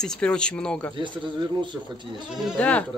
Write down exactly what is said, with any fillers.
Теперь очень много. Здесь развернуться хоть есть. Да.